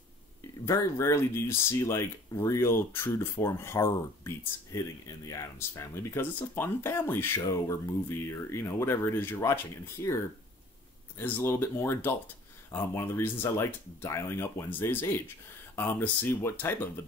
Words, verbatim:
very rarely do you see like real, true to form horror beats hitting in the Addams Family, because it's a fun family show or movie or, you know, whatever it is you're watching. And here is a little bit more adult. Um, one of the reasons I liked Dialing Up Wednesday's Age, um, to see what type of